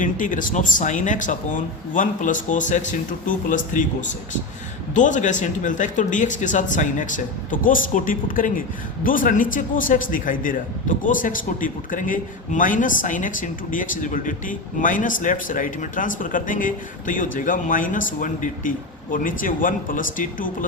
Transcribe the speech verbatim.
Integration of sine x upon one plus cos x into two plus three cos x. दो जगह से मिलता है, एक तो डी एक्स के साथ साइन एक्स है तो कोस को टी पुट करेंगे, दूसरा नीचे कोस एक्स दिखाई दे रहा है तो कोस एक्स को टी पुट करेंगे, minus sine x into D x is equal to T, minus left से राइट में ट्रांसफर कर देंगे तो ये हो जाएगा माइनस वन डी टी और नीचे one plus T two plus